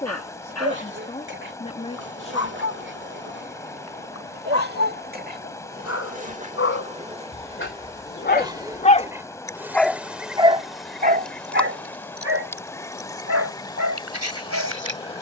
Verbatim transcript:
Wait, still install? Not me? Sure.